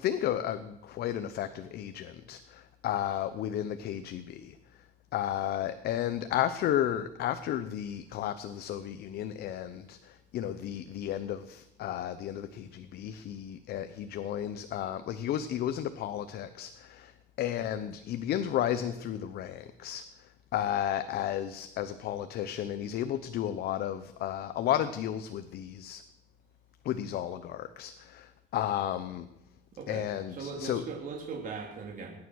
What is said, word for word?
think, a, a quite an effective agent uh, within the K G B. Uh, and after after the collapse of the Soviet Union and you know the the end of uh, the end of the K G B, he uh, he joins uh, like he goes he goes into politics, and he begins rising through the ranks uh, as as a politician, and he's able to do a lot of uh, a lot of deals with these with these oligarchs. Um, okay. And so, let, let's, so go, let's go back then again.